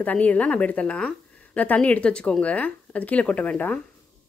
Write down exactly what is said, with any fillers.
தண்ணீரெல்லாம் நம்ம எடுத்துடலாம். இந்த தண்ணி எடுத்து வச்சுக்கோங்க, அது கீழே கொட்ட வேண்டாம்.